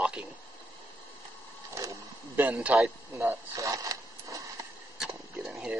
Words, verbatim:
locking old bend type nut. So get in here.